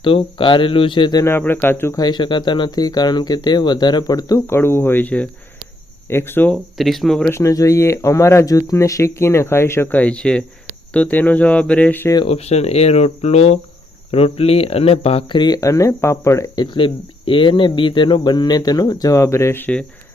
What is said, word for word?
તો કારેલું છે તેને આપણે કાચું ખાઈ શકાતા નથી કારણ કે તે વધારે પડતું કડવું હોય છે। એકસો ત્રીસમો પ્રશ્ન જોઈએ, અમારા જૂથને શેકીને ખાઈ શકાય છે? તો તેનો જવાબ રહેશે ઓપ્શન એ રોટલો, રોટલી અને ભાખરી અને પાપડ, એટલે એ ને બી તેનો બંને તેનો જવાબ રહેશે।